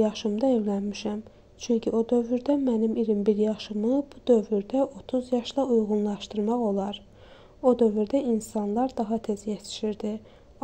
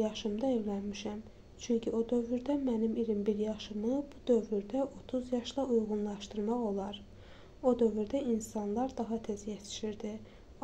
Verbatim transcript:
yaşımda evlənmişəm. Çünki o dövrdə mənim iyirmi bir yaşımı bu dövrdə otuz yaşla uyğunlaşdırmaq olar. O dövrdə insanlar daha tez yetişirdi.